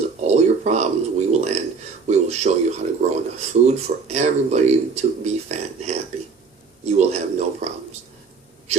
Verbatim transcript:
all your problems we will end. We will show you how to grow enough food for everybody to be fat and happy. You will have no problems.